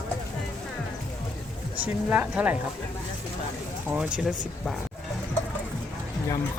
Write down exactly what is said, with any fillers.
ชิ้นละเท่าไหร่ครับอ๋อชิ้นละสิบบาทยำ